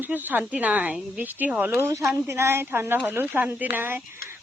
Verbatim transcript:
শান্তি নাই, বৃষ্টি হলেও শান্তি নাই, ঠান্ডা হলেও শান্তি নাই।